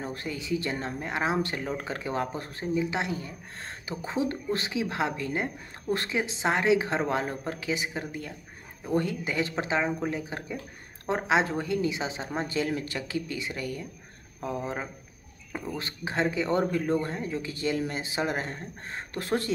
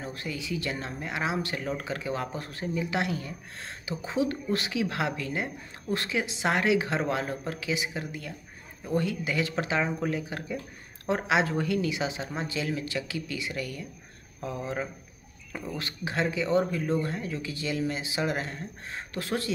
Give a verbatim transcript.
उसे इसी जन्म में आराम से लौट करके वापस उसे मिलता ही है। तो खुद उसकी भाभी ने उसके सारे घर वालों पर केस कर दिया, वही दहेज प्रताड़न को लेकर के। और आज वही निशा शर्मा जेल में चक्की पीस रही है और उस घर के और भी लोग हैं जो कि जेल में सड़ रहे हैं। तो सोचिए